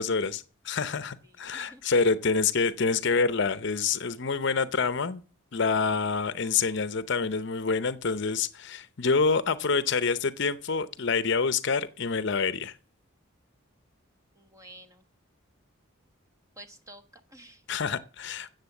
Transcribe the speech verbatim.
horas. Pero tienes que, tienes que verla. Es, es muy buena trama. La enseñanza también es muy buena. Entonces, yo aprovecharía este tiempo, la iría a buscar y me la vería. Bueno, pues toca.